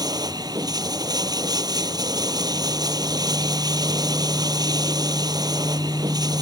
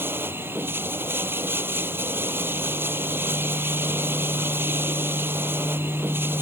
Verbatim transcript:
(no speech)